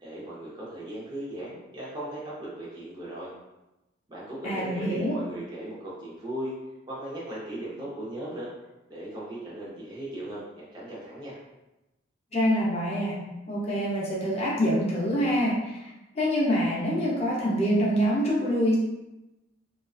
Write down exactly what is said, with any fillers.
để mọi người có thời gian thư giãn và không thấy áp lực về chuyện vừa rồi. Bạn cũng có À, thể mình gợi ý hiểu. mọi người kể một câu chuyện vui hoặc là nhắc lại kỷ niệm tốt của nhóm nữa để không khí trở nên dễ chịu hơn và tránh căng thẳng nha. Ra là vậy à. OK, mình sẽ thử áp dụng thử ha. Thế nhưng mà nếu như có thành viên trong nhóm rút lui